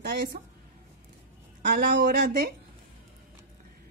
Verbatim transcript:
eso a la hora de